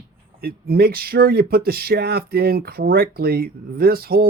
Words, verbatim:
it, make sure you put the shaft in correctly. This hole